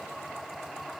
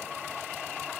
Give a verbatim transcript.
(no speech)